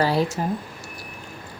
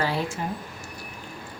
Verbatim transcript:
आहे છે